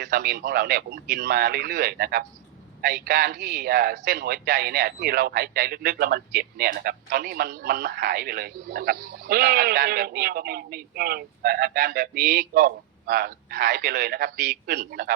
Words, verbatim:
ซามินของเราเนี่ยผมกินมาเรื่อยๆนะครับไอการที่เส้นหัวใจเนี่ยที่เราหายใจลึกๆแล้วมันเจ็บเนี่ยนะครับตอนนี้มันมันหายไปเลยนะครับอาการแบบนี้ก็ไม่ไม่อาการแบบนี้ก็หายไปเลยนะครับดีขึ้นนะครับ